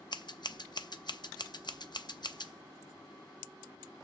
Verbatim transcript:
(no speech)